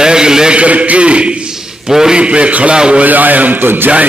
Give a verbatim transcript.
bag लेकर के पौड़ी पे खड़ा हो जाए हम तो जाए